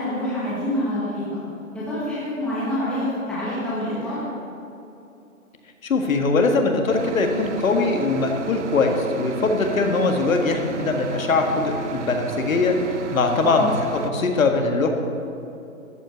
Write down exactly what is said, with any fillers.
لوحة قديمة على الحيطة، يا ترى في حاجات معينة أراعيها في التعليق أو الإطار؟ شوفي، هو لازم الإطار كده يكون قوي ومقفول كويس، ويفضل كده إن هو زجاج يحمي كده من الأشعة الفوق البنفسجية، مع طبعا مسافة بسيطة بين اللوح